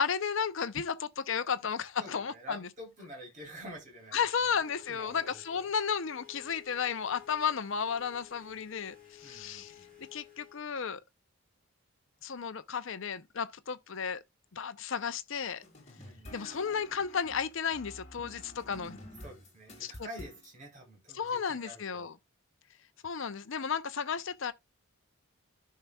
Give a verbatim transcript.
あれでなんかビザ取っときゃ良かったのかなとそうですね、思ったんです。ラップトップならいけるかもしれないあ、ですね。そうなんですよ。なんかスマホよりは。そんなのにも気づいてない、もう頭の回らなさぶりで。うんうんうん。で、結局そのるカフェでラップトップでバーって探して、でもそんなに簡単に空いてないんですよ、当日とかのそうですね。で、チケ高いですしね、多分当日そうなんでになると。すよ。そうなんです。でもなんか探してた